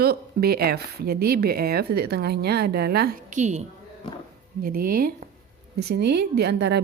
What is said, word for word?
untuk B F. Jadi B F titik tengahnya adalah Q. Jadi di sini di antara